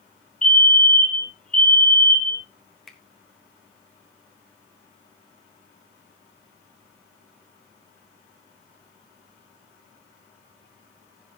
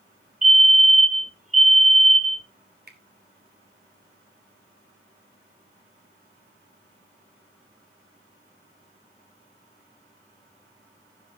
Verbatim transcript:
(no speech)